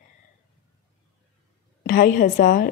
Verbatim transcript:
ढाई हज़ार